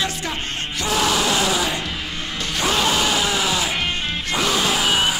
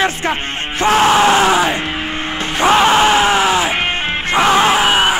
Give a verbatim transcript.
Хай! Хай! Хай!